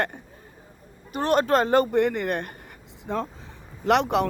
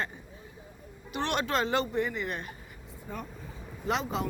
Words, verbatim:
သူတို့အတွက်လှုပ်ပေးနေတယ်နော်လောက်ကောင်